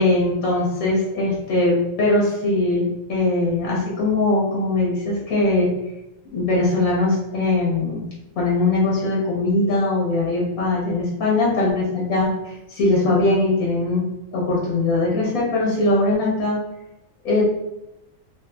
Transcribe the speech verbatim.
Entonces, este, pero sí, eh, así como, como me dices que venezolanos em, ponen un negocio de comida o de arepa allá en España, tal vez allá sí les va bien y tienen oportunidad de crecer, pero si lo abren acá, eh,